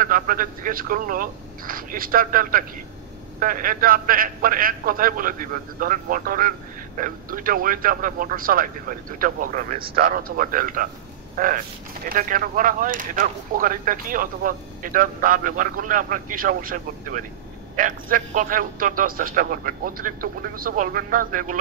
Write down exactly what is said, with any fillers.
আপনাকে জিজ্ঞেস করলো স্টার ডেল্টা কি, এটা আপনি একবার এক কথাই বলে দিবেন যে ধরেন মোটরের দুইটা ওয়েতে আমরা মোটর চালাইতে পারি, দুইটা প্রোগ্রামে, স্টার অথবা ডেল্টা। হ্যাঁ, এটা কেন করা হয়, এটার উপকারিতা কি, অথবা এটা না ব্যবহার করলে আমরা কি সমস্যায় পড়তে পারি, একজ্যাক্ট কথায় উত্তর দেওয়ার চেষ্টা করবেন। অতিরিক্ত কোনো কিছু বলবেন না যেগুলো